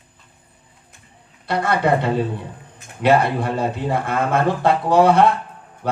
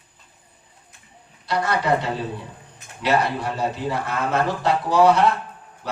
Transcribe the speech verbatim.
Kan ada dalilnya. Ya ayyuhalladzina amanu taqwaha